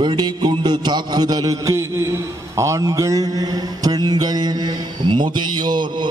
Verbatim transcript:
வெடிகுண்டு தாக்குதலுக்கு ஆண்கள், பெண்கள், முதியோர்